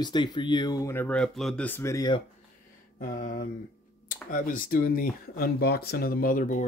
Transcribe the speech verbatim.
Tuesday for you whenever I upload this video. Um, I was doing the unboxing of the motherboard.